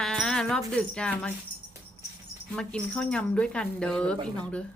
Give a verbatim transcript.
อ่ารอบดึกจ้ามามากินข้าวยำด้วยกันเด้อพี่น้องเด้อ